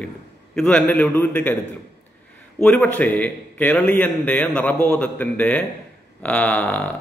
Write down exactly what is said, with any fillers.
ഇത് തന്നെ ലഡുവിൻ്റെ കാര്യത്തിലും. ഒരുപക്ഷെ കേരളീയൻ്റെ നിറബോധത്തിൻ്റെ